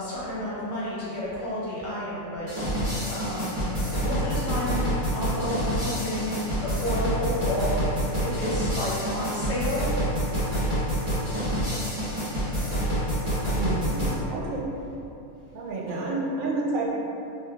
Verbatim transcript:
a certain amount of money to get a quality item, but um, what is not affordable or which is like on sale. All right, now I'm, I'm the type of